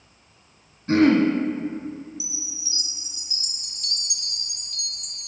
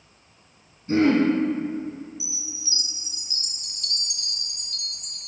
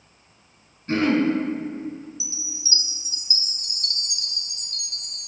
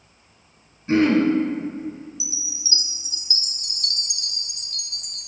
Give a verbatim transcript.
(no speech)